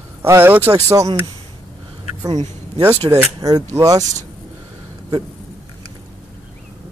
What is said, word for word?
Alright, it looks like something from yesterday, or last, but